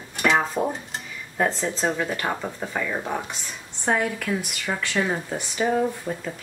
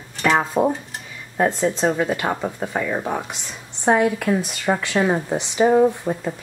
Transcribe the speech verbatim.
baffle that sits over the top of the firebox. Side construction of the stove with the